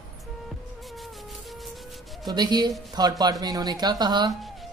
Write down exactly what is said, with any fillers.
तो देखिए third part में इन्होंने क्या कहा,